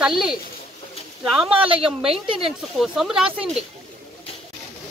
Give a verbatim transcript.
తల్లి రామాలయం మెయింటెనెన్స్ కోసం రాసింది.